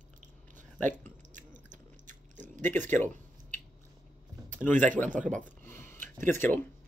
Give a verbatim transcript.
Like, take a Skittle. I know exactly what I'm talking about. Take a Skittle.